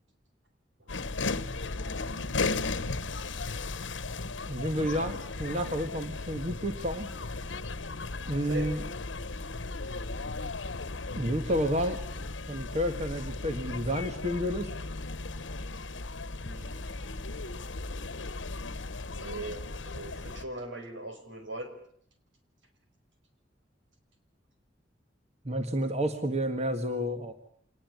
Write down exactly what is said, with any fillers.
Nhưng người ra, người ra khẩu phòng người chút xong. Ich muss aber sagen, von den Charakteren her entsprechend Design spielen würde. Schon einmal jeden ausprobieren wollen. Meinst du mit ausprobieren mehr so